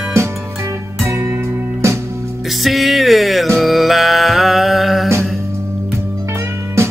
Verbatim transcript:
The city light